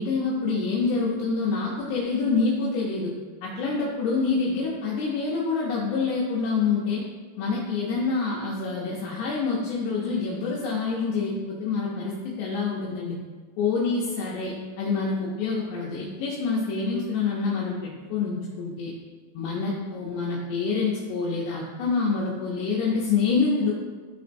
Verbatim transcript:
లేనప్పుడు ఏం జరుగుతుందో నాకు తెలీదు, నీకు తెలీదు. అట్లాంటప్పుడు నీ దగ్గర పది వేలు కూడా డబ్బులు లేకుండా ఉంటే, మనకేదన్నా అస అదే సహాయం వచ్చిన రోజు ఎవ్వరు సహాయం చేయకపోతే మన పరిస్థితి ఎలా ఉంటుందండి? పోనీ సరే, అది మనకు ఉపయోగపడదు. అట్‌లీస్ట్ మన సేవింగ్స్‌లోనన్నా మనం పెట్టుకొని ఉంచుకుంటే, మనకు, మన పేరెంట్స్‌కో లేదా అత్తమామలకో లేదంటే స్నేహితులు